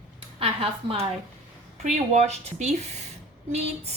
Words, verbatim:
I have my pre-washed beef meat.